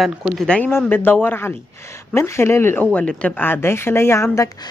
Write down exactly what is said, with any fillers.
كنت دايما بتدور عليه من خلال القوة اللي بتبقى داخلية عندك